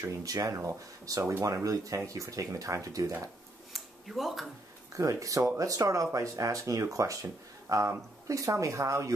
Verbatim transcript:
in general. So we want to really thank you for taking the time to do that. You're welcome. Good. So let's start off by asking you a question. Um, please tell me how you